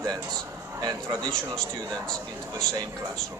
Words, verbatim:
students and traditional students into the same classroom.